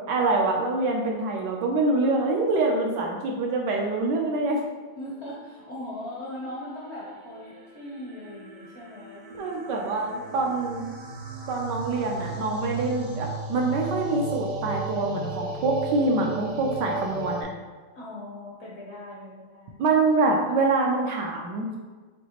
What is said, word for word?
อะไรวะเราเรียนเป็นไทยเราก็ไม่รู้เรื่องเอ้ยเรียนภาษาอังกฤษมันจะไปรู้เรื่องได้ยัง อ๋อเออเนาะมันต้องแบบ poetry อะไรอย่างงี้ใช่ไหมแบบว่าตอนตอนน้องเรียนน่ะน้องไม่ได้แบบมันไม่ค่อยมีสูตรตายตัวเหมือนของพวกพี่มั้งพวกสายคำนวณอ่ะอ๋อเป็นไปได้เป็นไปได้มันแบบเวลามันถาม